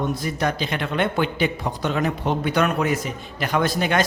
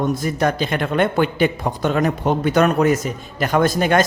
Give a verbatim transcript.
ৰঞ্জিত দাস তেখেতসকলে প্ৰত্যেক ভক্তৰ কাৰণে ভোগ বিতৰণ কৰি আছে দেখা পাইছেনে গাইছ